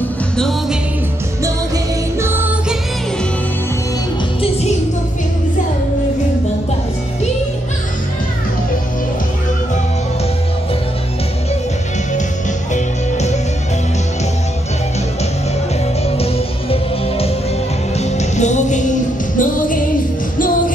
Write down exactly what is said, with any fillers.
No gain, no gain, no gain. This heat don't feel the sound of human touch. No gain, no gain.